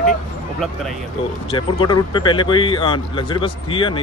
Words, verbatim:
उपलब्ध कराई है। तो जयपुर कोटा रूट पे पहले कोई लग्जरी बस थी या नहीं?